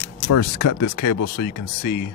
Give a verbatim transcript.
First, cut this cable so you can see